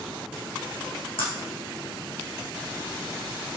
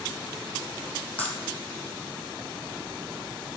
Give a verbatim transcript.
(no speech)